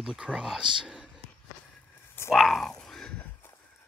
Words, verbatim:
Lacrosse. Wow.